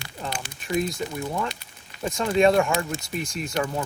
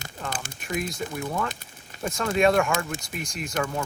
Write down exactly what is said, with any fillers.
um, trees that we want, but some of the other hardwood species are more